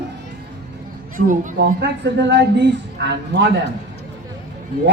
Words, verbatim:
through compact satellite dish and modem.